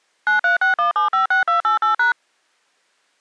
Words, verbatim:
(no speech)